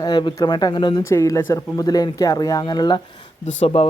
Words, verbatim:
വിക്രമേട്ടൻ അങ്ങനെയൊന്നും ചെയ്യില്ല, ചെറുപ്പം മുതലേ എനിക്ക് അറിയാം അങ്ങനെയുള്ള ദുസ്വഭാവം